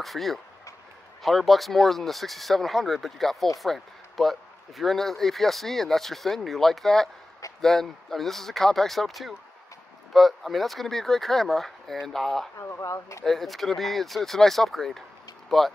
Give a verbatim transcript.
for you. one hundred bucks more than the sixty-seven hundred, but you got full frame. But if you're into A P S C and that's your thing and you like that, then, I mean, this is a compact setup too. But, I mean, that's going to be a great camera, and uh, oh, well, it's going to be, it's, it's a nice upgrade. But